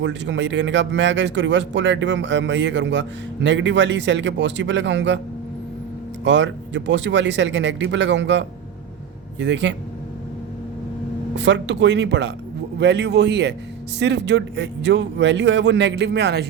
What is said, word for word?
Voltage को major करने का। अब मैं अगर इसको रिवर्स पोलैरिटी में ये करूँगा, नेगेटिव वाली सेल के पॉजिटिव पे लगाऊंगा और जो पॉजिटिव वाली सेल के नेगेटिव पे लगाऊंगा, ये देखें फ़र्क तो कोई नहीं पड़ा, वैल्यू वही है, सिर्फ जो जो वैल्यू है वो नेगेटिव में आना शुरू